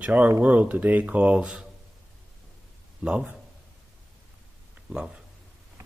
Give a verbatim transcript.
which our world today calls love. Love.